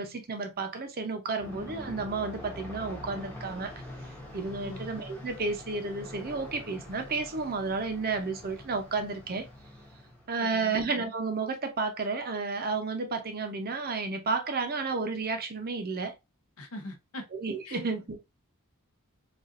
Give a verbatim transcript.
Seat number பார்க்கல. சரின்னு உட்காரும்போது, அந்த அம்மா வந்து பார்த்தீங்கன்னா உட்காந்துருக்காங்க. இவங்க கிட்ட நம்ம என்ன பேசிறது சரி, ஓகே பேசுனா பேசுவோம். அதனால என்ன அப்படின்னு சொல்லிட்டு நான் உட்காந்துருக்கேன். ஆ நான் அவங்க முகத்த பார்க்குறேன். அ அவங்க வந்து பார்த்தீங்க அப்படின்னா, என்னைய பார்க்குறாங்க. ஆனா ஒரு ரியாக்ஷனுமே இல்ல. சரி.